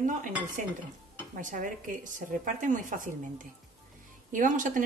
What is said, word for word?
en el centro. Vais a ver que se reparte muy fácilmente. Y vamos a tener